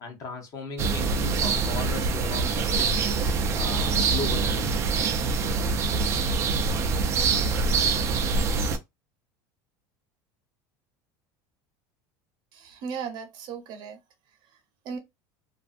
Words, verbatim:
and transforming millions of dollars throughout the uh, global health. Yeah, that's so correct. And